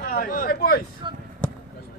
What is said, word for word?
Hey boys!